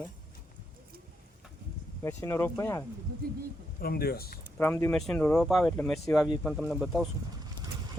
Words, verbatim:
મેરસીનો રોપ ક્યાં આવે? પ્રમદિવસ પ્રમદિવ મેરસીનો રોપ આવે એટલે મેરસી વાવી પણ તમને બતાવશું.